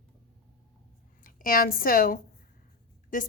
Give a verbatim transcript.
And so this